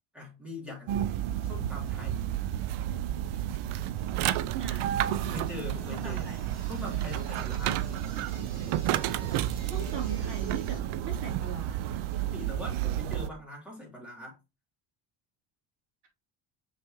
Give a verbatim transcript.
อ่ะมีอีกอย่างนึงส้มตำไทยไม่เจอไม่เจอส้มตำไทยต้องการร้านส้มตำไทยไม่จะไม่ใส่ปลาร้าแต่ว่าผมไปเจอบางร้านเขาใส่ปลาร้า